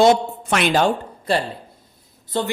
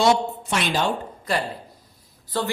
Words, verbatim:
तो find out कर ले।